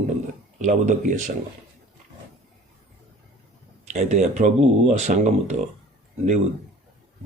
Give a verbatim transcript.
ఉంటుంది లవదకీయ సంఘం. అయితే ప్రభు ఆ సంఘముతో నీవు